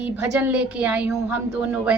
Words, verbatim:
भजन लेके आई हूँ। हम दोनों